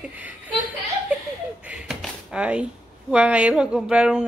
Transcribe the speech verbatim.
Ay, Juan ayer fue a comprar un